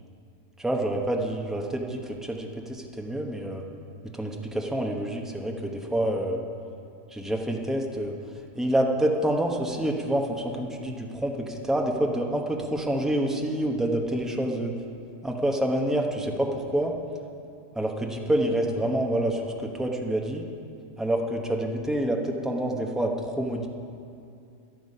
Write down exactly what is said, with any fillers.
Tu vois, j'aurais pas dit, j'aurais peut-être dit que ChatGPT c'était mieux, mais, euh, mais ton explication elle est logique. C'est vrai que des fois, euh, j'ai déjà fait le test. euh, et il a peut-être tendance aussi, tu vois, en fonction, comme tu dis, du prompt, et cetera, des fois de un peu trop changer aussi, ou d'adapter les choses un peu à sa manière, tu sais pas pourquoi. Alors que DeepL, il reste vraiment voilà, sur ce que toi tu lui as dit. Alors que ChatGPT, il a peut-être tendance des fois à trop modifier.